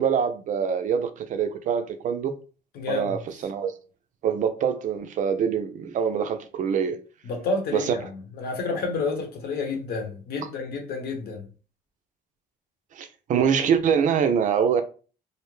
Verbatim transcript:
بلعب رياضة قتالية، كنت بلعب تايكوندو وأنا جامد. في الثانوية، بس بطلت من فديني من أول ما دخلت الكلية. بطلت ليه بس يا عم؟ انا على فكره بحب الرياضات القتاليه جدا جدا جدا جدا. المشكلة إنها إن